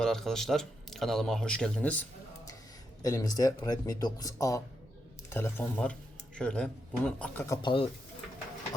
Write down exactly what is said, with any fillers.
Arkadaşlar, kanalıma hoş geldiniz. Elimizde Redmi dokuz A telefon var. Şöyle bunun arka kapağı